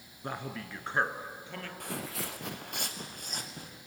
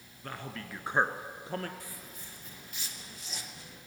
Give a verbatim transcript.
That'll be good, Kurt. Come in.